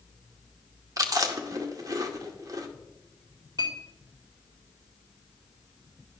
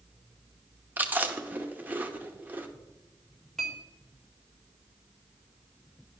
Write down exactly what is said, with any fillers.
(no speech)